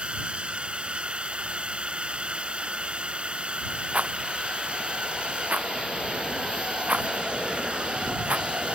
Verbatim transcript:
(no speech)